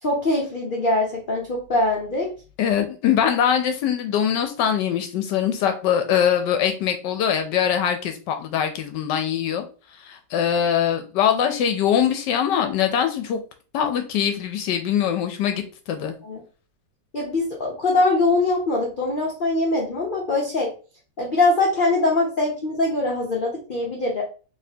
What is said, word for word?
Çok keyifliydi gerçekten. Çok beğendik. Ee, ben daha öncesinde Domino's'tan yemiştim sarımsaklı e, böyle ekmek oluyor ya, bir ara herkes patladı, herkes bundan yiyor. Ee, Vallahi şey, yoğun bir şey ama nedense çok tatlı, keyifli bir şey, bilmiyorum, hoşuma gitti tadı. Ya biz o kadar yoğun yapmadık. Domino's'tan yemedim ama böyle şey, e, biraz daha kendi damak zevkimize göre hazırladık diyebilirim.